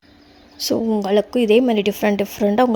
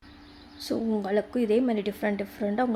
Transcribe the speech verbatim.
so உங்களுக்கும் இதே மாதிரி டிஃப்ரெண்ட் டிஃப்ரெண்ட்டாக